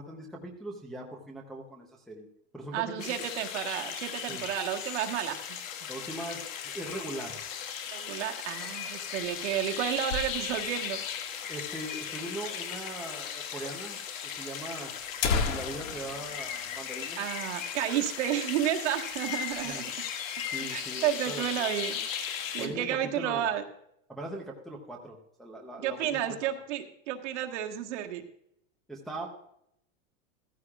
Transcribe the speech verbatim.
faltan diez capítulos y ya por fin acabo con esa serie. Pero son ah, son siete temporadas, siete temporadas. La última es mala. La última es, es regular. ¿Regular? Ah, esperé que... ¿Y cuál es la otra que te estás viendo? Este, estoy viendo una coreana que se llama La vida te da mandarina. Ah, caíste en esa. Sí, sí. Esa me la vi. ¿En qué capítulo vas? Apenas en el capítulo cuatro. O sea, la, la, ¿Qué, la opinas? ¿Qué, opi ¿Qué opinas de esa serie? Está